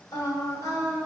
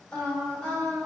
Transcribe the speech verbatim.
Uh, um,